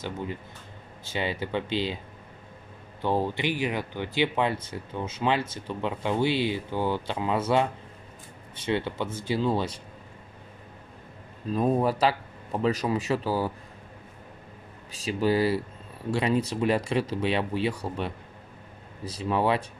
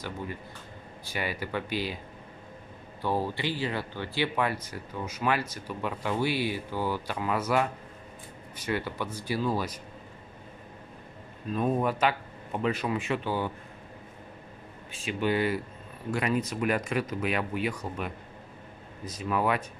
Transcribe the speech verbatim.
будет вся эта эпопея. То у триггера, то те пальцы, то шмальцы, то бортовые, то тормоза. Все это подзатянулось. Ну, а так, по большому счету, если бы границы были открыты, бы я бы уехал бы зимовать